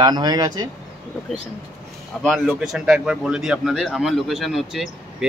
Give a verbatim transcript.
ডান হয়ে গেছে। লোকেশন আমার লোকেশনটা একবার বলে দিই আপনাদের। আমার লোকেশন হচ্ছে